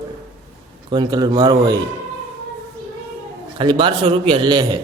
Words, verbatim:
Coin colour મારવો હોય ખાલી બારસો રૂપિયા જ લે છે.